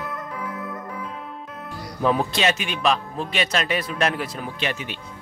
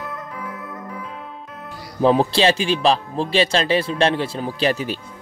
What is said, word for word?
మా ముఖ్య అతిథి బా ముగ్గెచ్చ అంటే చూడ్డానికి వచ్చిన ముఖ్య అతిథి